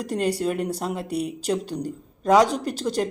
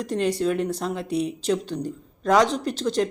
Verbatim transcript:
తినేసి వెళ్ళిన సంగతి చెబుతుంది. రాజు పిచ్చుక చెప్పి